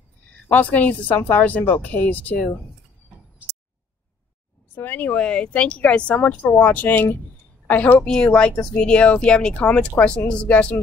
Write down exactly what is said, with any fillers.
I'm also going to use the sunflowers in bouquets too. So anyway, thank you guys so much for watching. I hope you liked this video. If you have any comments, questions, suggestions,